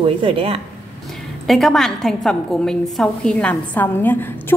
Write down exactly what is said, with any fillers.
chuối rồi đấy ạ. Đây các bạn, thành phẩm của mình sau khi làm xong nhé.